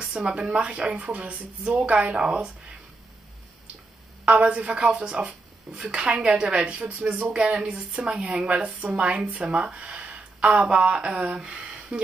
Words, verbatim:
Zimmer bin, mache ich euch ein Foto. Das sieht so geil aus. Aber sie verkauft es auf, für kein Geld der Welt. Ich würde es mir so gerne in dieses Zimmer hier hängen, weil das ist so mein Zimmer. Aber, äh...